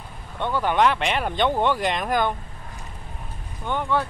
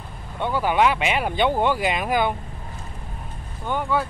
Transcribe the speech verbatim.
Đó có tàu lá bẻ làm dấu rõ ràng thấy không? Đó có